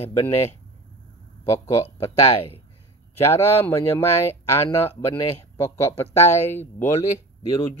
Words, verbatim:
benih pokok petai. Cara menyemai anak benih pokok petai boleh dirujuk